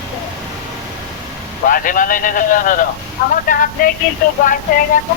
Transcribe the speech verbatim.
বাসে না লাইনে যাও দাদা আমার কাছে কিন্তু বয়স হয়ে গেছে